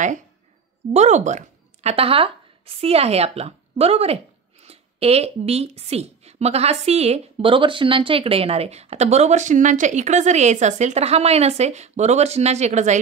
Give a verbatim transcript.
आहे बरोबर. आता हा सी आहे आपला, बरोबर आहे, ए बी सी. मग हा सी आहे, बरोबर चिन्हांच्या इकडे येणार आहे. आता बरोबर चिन्हांच्या इकडे जर यायचं असेल तर हा मायनस आहे, बरोबर चिन्हाच्या इकडे जाईल